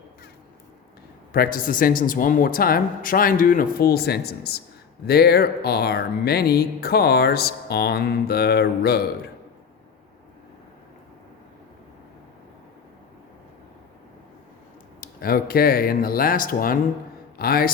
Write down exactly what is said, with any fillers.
Practice the sentence one more time. Try and do it in a full sentence. There are many cars on the road. Okay, and the last one, I